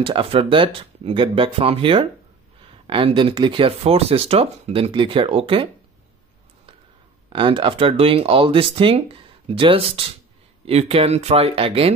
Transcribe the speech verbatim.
After that, get back from here and then click here force stop, then click here OK. And after doing all this thing, just you can try again.